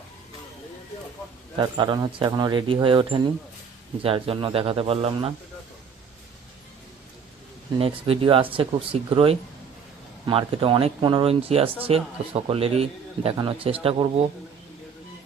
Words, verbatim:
তার কারণ হচ্ছে এখনও রেডি হয়ে ওঠেনি, যার জন্য দেখাতে পারলাম না। নেক্সট ভিডিও আসছে খুব শীঘ্রই। মার্কেটে অনেক পনেরো ইঞ্চি আসছে, তো সকলেরই দেখানোর চেষ্টা করব।